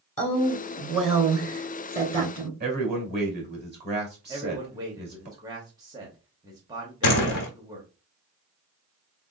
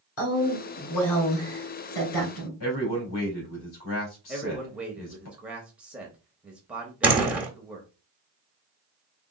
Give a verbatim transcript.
Oh, well, said Danton. Everyone waited with his grasp set, Everyone waited his with bo- his grasp set and his body bent over the work.